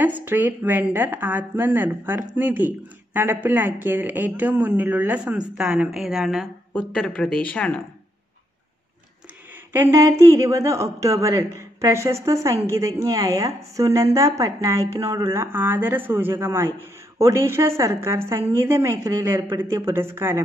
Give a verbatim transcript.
Street vendor Atmanirbhar നിധി നടപ്പിലാക്കിയതിൽ ഏറ്റവും മുന്നിലുള്ള സംസ്ഥാനം ഏതാണ്? ഉത്തർപ്രദേശാണ്. രണ്ടായിരത്തി ഇരുപത് ഒക്ടോബറിൽ പ്രശസ്ത സംഗീതജ്ഞയായ സുനന്ദ പട്നായിക്കിനോടുള്ള ആദര സൂചകമായി ഒഡീഷ സർക്കാർ സംഗീത മേഖലയിൽ ഏർപ്പെടുത്തിയ പുരസ്കാരം